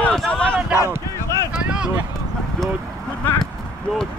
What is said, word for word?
Good, good, good, good man. Good.